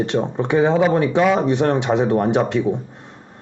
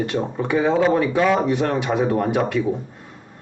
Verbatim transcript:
됐죠? 그렇게 하다 보니까 유선형 자세도 안 잡히고